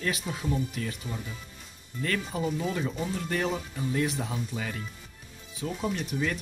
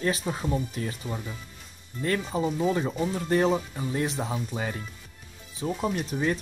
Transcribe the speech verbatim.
eerst nog gemonteerd worden. Neem alle nodige onderdelen en lees de handleiding. Zo kom je te weten